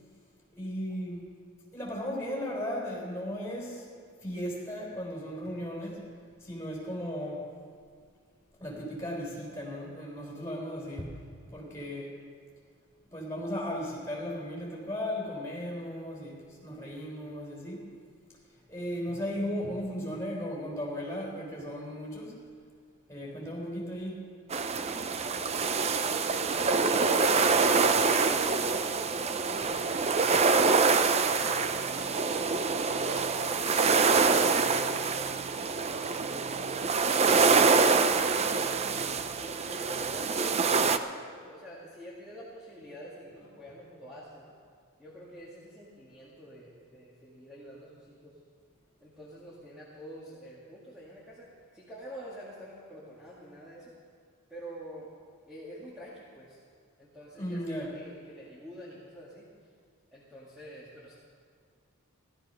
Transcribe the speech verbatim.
Y, y la pasamos bien, la verdad. No es fiesta cuando son reuniones, sino es como la típica visita, ¿no? Nosotros lo vemos así, porque pues vamos a visitar a la familia tal cual, comemos y pues, nos reímos y así. Eh, no sé cómo, cómo funciona con, con tu abuela, que son muchos. Eh, cuéntame un poquito ahí. Yo creo que es ese sentimiento de, de seguir ayudando a sus hijos. Entonces nos tiene a todos eh, juntos ahí en la casa. Sí cabemos, o sea, no estamos pelotonados ni nada de eso, pero eh, es muy tranqui, pues. Entonces, mm, ya yeah. que, que le ayudan y cosas así. Entonces, pero sí.